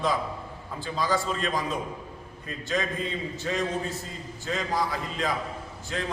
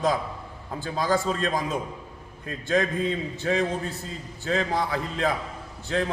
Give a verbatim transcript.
आमचे मागासवर्गीय बांधव हे जय भीम, जय ओबीसी, जय मा अहिल्या, जय